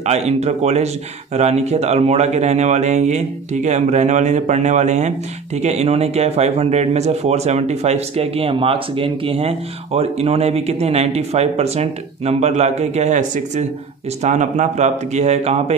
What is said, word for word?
Inter college Ranikhet Almora के रहने वाले हैं ये, ठीक है, रहने वाले हैं, पढ़ने वाले हैं, ठीक है। इन्होंने क्या है फाइव हंड्रेड में से फोर सेवेंटी फाइव क्या किए हैं, मार्क्स गेन किए हैं, और इन्होंने भी कितने नाइन्टी फाइव परसेंट नंबर ला के क्या है सिक्स स्थान अपना प्राप्त किया है। कहाँ पे,